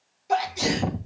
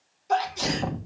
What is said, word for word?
(no speech)